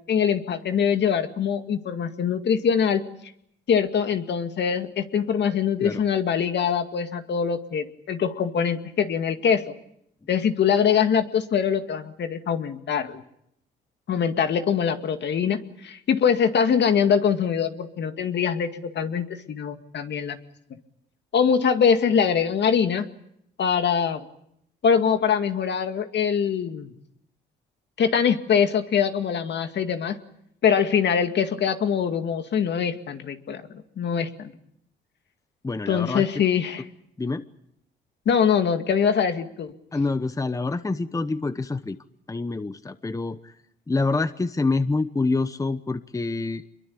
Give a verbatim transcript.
en el empaque debe llevar como información nutricional, ¿cierto? Entonces, esta información nutricional claro. va ligada pues a todo lo que, los componentes que tiene el queso. Entonces, si tú le agregas lactosuero, lo que vas a hacer es aumentarlo, aumentarle como la proteína, y pues estás engañando al consumidor porque no tendrías leche totalmente, sino también lactosuero. O muchas veces le agregan harina para, pero como para mejorar el, qué tan espeso queda como la masa y demás, pero al final el queso queda como grumoso y no es tan rico, la verdad, no es tan rico. Bueno, entonces la verdad es que... sí. Dime. No, no, no, ¿qué me ibas a decir tú? Ah, no, o sea, la verdad es que en sí todo tipo de queso es rico, a mí me gusta, pero la verdad es que se me es muy curioso porque